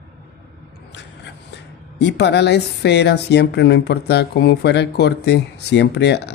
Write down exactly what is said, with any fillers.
Y para la esfera, siempre, no importa cómo fuera el corte, siempre